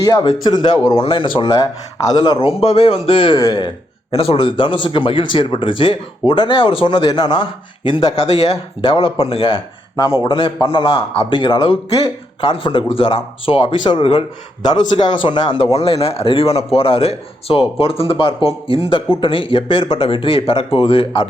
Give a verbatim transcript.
வச்சிருந்த ஒரு ஒன்லைனை சொல்ல அதில் ரொம்பவே வந்து என்ன சொல்கிறது தனுஷுக்கு மகிழ்ச்சி ஏற்பட்டுருச்சு. உடனே அவர் சொன்னது என்னன்னா, இந்த கதையை டெவலப் பண்ணுங்க, நாம் உடனே பண்ணலாம் அப்படிங்கிற அளவுக்கு கான்ஃபிடென்ட் கொடுத்தாராம். ஸோ அபிஷேக் அவர்கள் தனுஷுக்காக சொன்ன அந்த ஒன்லைனை ரெடி பண்ண போகிறாரு. ஸோ பொறுத்திருந்து பார்ப்போம் இந்த கூட்டணி எப்பேற்பட்ட வெற்றியை பெறப்போகுது அப்படி.